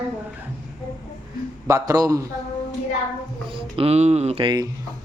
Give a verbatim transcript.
Bathroom. Mm, okay.